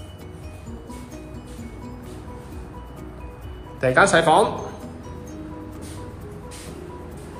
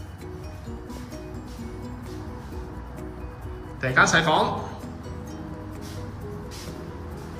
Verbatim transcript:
第二間細房。